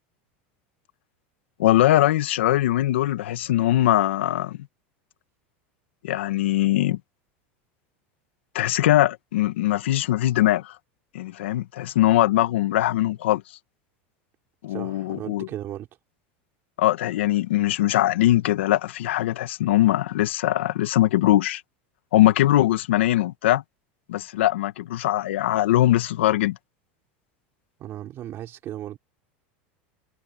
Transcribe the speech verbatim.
والله يا ريس، شباب اليومين دول بحس ان هم يعني تحس كده م- مفيش مفيش دماغ. يعني فاهم، تحس ان هو دماغهم رايحة منهم خالص. و... صح، انا قلت و... كده برضه. اه تح- يعني مش مش عاقلين كده، لا في حاجة تحس ان هم لسه لسه ما كبروش. هم كبروا جسمانيا وبتاع، بس لا ما كبروش، ع- يعني عقلهم لسه صغير جدا. انا عامه بحس كده برضه.